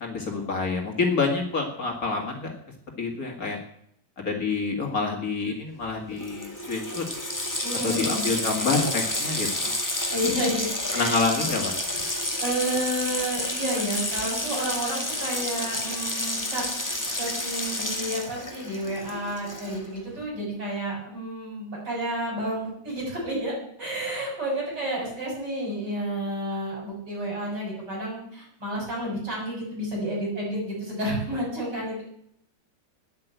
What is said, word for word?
Kan bisa berbahaya. Mungkin Mbaknya pe pengalaman Kak, seperti itu yang kayak ada di oh malah di ini nih, malah di-screenshot atau Mhm. diambil gambar teksnya gitu kan. Oh iya iya. Pernah ngalamin nggak Mbak? Eee, iya ya, sekarang tuh orang-orang tuh kayak, mmm, chat chatting di apa sih, di W-A kayak gitu-gitu tuh jadi kayak, mmm, ba kayak barang bukti gitu kali ya. Mereka tuh kayak S-S nih, ya bukti W-A-nya gitu, kadang malah sekarang lebih canggih gitu bisa diedit-edit gitu segala macam kan itu